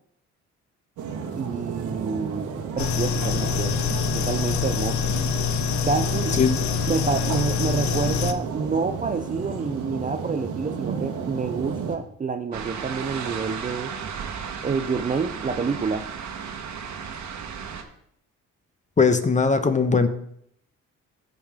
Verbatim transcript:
y precioso, totalmente hermoso. Casi sí. me, me, me recuerda, no parecido ni, ni nada por el estilo, sino que me gusta la animación también en el nivel de eh, Your Name, la película. Pues nada como un buen